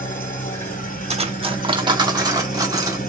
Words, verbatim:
(no speech)